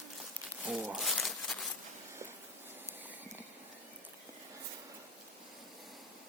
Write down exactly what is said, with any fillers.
О.